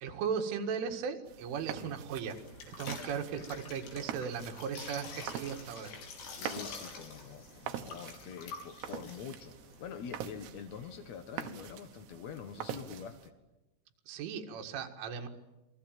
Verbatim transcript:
El juego siendo D L C, igual es una joya. Estamos claros que el Far Cry tres es de las mejores sagas que ha salido hasta ahora. Por, por mucho. Bueno, y el, el dos no se queda atrás, el dos era bastante bueno, no sé si lo jugaste. Sí, o sea, además...